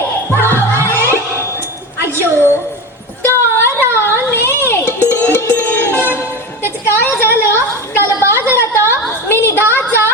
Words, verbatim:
เพราะอะไรอายุก็ร้อนนี่त्याचं काय झालं काल बाजारात मी निधाच्या